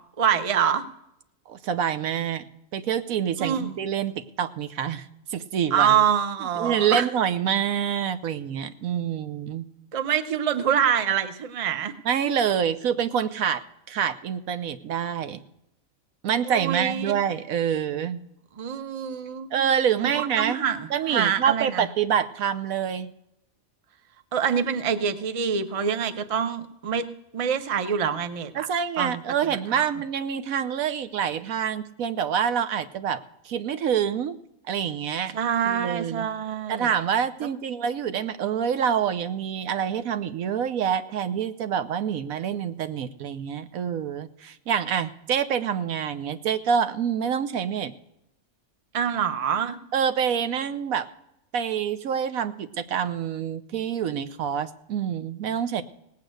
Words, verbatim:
ไหวเหรอ? โอ้ สบายมาก ไปเที่ยวจีนดิอฉันก็ไม่ไืม ด้เล่น TikTok นี่คะ สิบสี่ อ๋วัน ดิฉันเล่นอ น้อยมาก อะไรอย่างเงี้ย อืม ก็ไม่ทุรนทุรายอะไรใช่ไหม? ไม่เลย คือเป็นคนขาด ขาดอินเทอร์เน็ตได้ มั่นอุใจ๊มย ากด้วย เออ อืม เออ หรือไมนึก่ว่านต้ะ องหา ก็หนีหาเข้อาะไรนะ? ไปปฏิบัติธรรมเลย เออ อันนี้เป็นไอเดียที่ดี เพราะยังไงก็ต้อง ไม่ ไม่ได้ใช้อยู่แล้วไงเน็ตอะ ก็ใช่ไง ตอนเออ เหปฏิบ็ัติเปลธร่า ม มันยังมีทางเลือกอีกหลายทาง เพียงแต่ว่าเราอาจจะแบบคิดไม่ถึง อะไรอย่างเงี้ย ใช่ เออ ใช่ แต่ถามว่าแลจ้ว ริง ๆ แล้วอยู่ได้ไหม เอ๊ย เราอะยังมีอะไรให้ทำอีกเยอะแยะ แทนที่จะแบบว่าหนีมาเล่นอินเทอร์เน็ต อะไรอย่างเงี้ย เออ อย่าง อะ เจ๊ไปทำงาน อย่างเงี้ย เจ๊ก็ อืม ไม่ต้องใช้เน็ต อ้าว เหรอ? เออ ไปนั่งแบบ ไปช่วยทำกิจกรรมที่อยู่ในคอร์ส อืม ไม่ต้องใช้